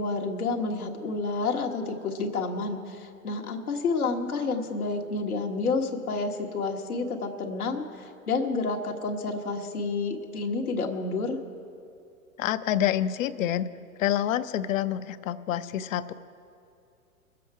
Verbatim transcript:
Warga melihat ular atau tikus di taman. Nah, apa sih langkah yang sebaiknya diambil supaya situasi tetap tenang dan gerakan konservasi ini tidak mundur? Saat ada insiden, relawan segera mengevakuasi satu